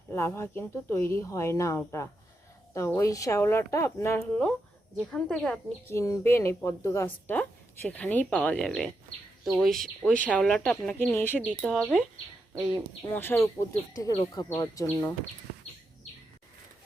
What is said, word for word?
Lava কিন্তু তৈরি হয় না ওটা। তো ওই শ্যাওলাটা আপনার হলো যেখান থেকে আপনি কিনবেন এই পদ্ম গাছটা সেখানেই পাওয়া যাবে। তো ওই ওই শ্যাওলাটা আপনাকে নিয়ে এসে দিতে হবে ওই মশার উপদ্রব থেকে রক্ষা পাওয়ার জন্য।